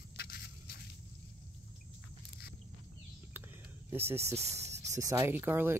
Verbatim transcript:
This is society garlic.